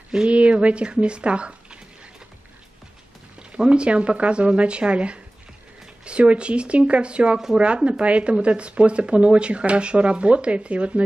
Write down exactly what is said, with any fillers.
И в этих местах. Помните, я вам показывала в начале? Все чистенько, все аккуратно, поэтому вот этот способ, он очень хорошо работает. И вот на